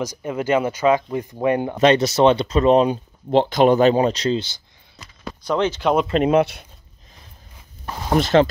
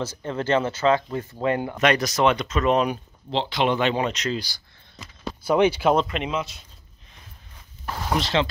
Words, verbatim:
was ever down the track with when they decide to put on what colour they want to choose. So each colour pretty much, I'm just going to